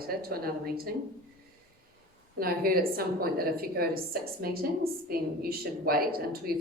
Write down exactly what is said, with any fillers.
to another meeting. And I heard at some point that if you go to six meetings, then you should wait until you've